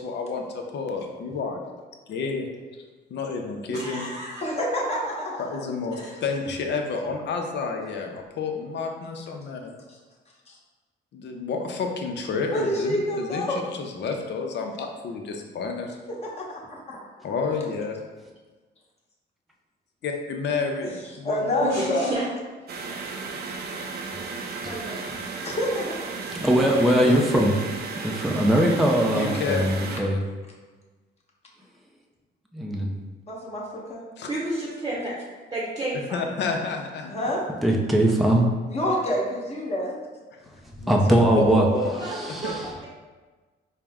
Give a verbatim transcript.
what I want to put. You are gay. Not even kidding. That is the most bent shit ever. On Asda, yeah, I put madness on there. What a fucking trick. The bitch just left us. I'm absolutely disappointed. Oh, yeah. Get remarried. Oh, no. Oh, where, where are you from? You're from America or U K? Okay. England. I'm from Africa. Typisch U K, the gay farm. Huh? The gay farm? You're gay because you left. I bought a what?